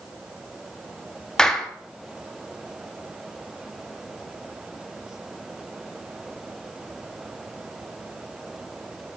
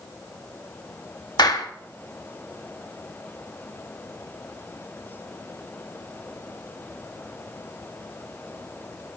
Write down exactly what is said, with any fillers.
(no speech)